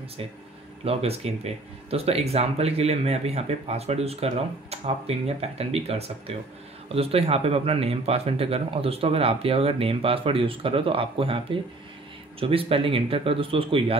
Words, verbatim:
से lock screen पे। दोस्तों एग्जांपल के लिए मैं अभी यहाँ पे पासवर्ड यूज़ कर रहा हूँ, आप पिन या पैटर्न भी कर सकते हो। और दोस्तों यहाँ पे मैं अपना नेम पासवर्ड इंटर कर रहा हूँ। और दोस्तों अगर आप भी अगर नेम पासवर्ड यूज़ कर रहे हो तो आपको यहाँ पे जो भी स्पेलिंग इंटर करो दोस्तों उसको याद